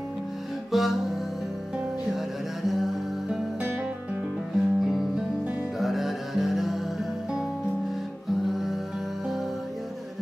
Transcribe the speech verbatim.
(no speech)